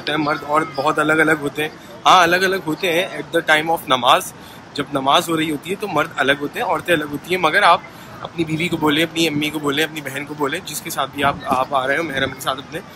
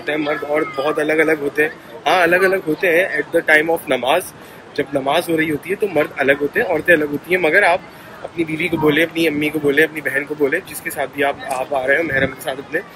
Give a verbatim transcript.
मर्द औरत बहुत अलग अलग होते हैं। हाँ अलग अलग होते हैं एट द टाइम ऑफ नमाज, जब नमाज हो रही होती है तो मर्द अलग होते हैं, औरतें अलग होती हैं। मगर आप अपनी बीवी को बोले, अपनी अम्मी को बोले, अपनी बहन को बोले, जिसके साथ भी आप आप आ रहे हो महरम के साथ अपने,